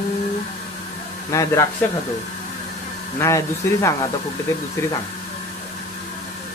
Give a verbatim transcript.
नाही द्राक्ष खातो. नाही दुसरी सांग आता, कुठे तरी दुसरी सांग.